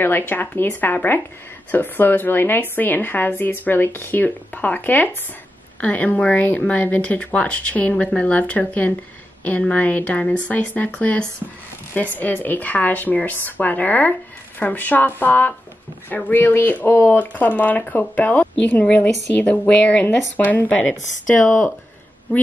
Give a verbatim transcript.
They're like Japanese fabric, so it flows really nicely and has these really cute pockets. I am wearing my vintage watch chain with my love token and my diamond slice necklace. This is a cashmere sweater from Shopbop, a really old Club Monaco belt. You can really see the wear in this one, but it's still